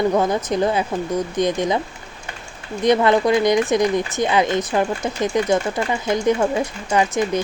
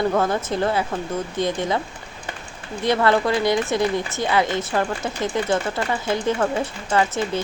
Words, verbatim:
ঘন ছিল, এখন দুধ দিয়ে দিলাম, দিয়ে ভালো করে নেড়ে চেড়ে নিচ্ছি। আর এই শরবতটা খেতে যতটা না হেলদি হবে তার চেয়ে বেশি